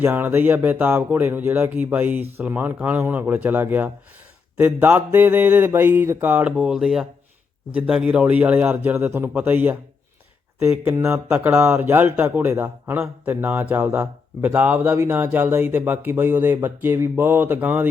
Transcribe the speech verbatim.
ਜਾਣਦਾ ਹੀ ਆ ਬੇਤਾਬ ਘੋੜੇ ਨੂੰ, ਜਿਹੜਾ ਕਿ ਬਾਈ ਸਲਮਾਨ ਖਾਨ ਹੋਣਾ ਕੋਲ ਚਲਾ ਗਿਆ। ਅਤੇ ਦਾਦੇ ਦੇ ਇਹਦੇ ਬਾਈ ਰਿਕਾਰਡ ਬੋਲਦੇ ਆ, ਜਿੱਦਾਂ ਕਿ ਰੌਲੀ ਵਾਲੇ ਅਰਜਨ ਦੇ ਤੁਹਾਨੂੰ ਪਤਾ ਹੀ ਆ, ਅਤੇ ਕਿੰਨਾ ਤਕੜਾ ਰਿਜ਼ਲਟ ਆ ਘੋੜੇ ਦਾ ਹੈ ਨਾ, ਅਤੇ ਨਾਂ ਚੱਲਦਾ। ਬੇਤਾਬ ਦਾ ਵੀ ਨਾਂ ਚੱਲਦਾ ਜੀ, ਅਤੇ ਬਾਕੀ ਬਾਈ ਉਹਦੇ ਬੱਚੇ ਵੀ ਬਹੁਤ ਗਾਂਹ ਦੀ